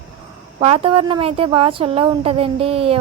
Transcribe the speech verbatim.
వాతావరణం అయితే బాగా చల్లగా ఉంటుందండి.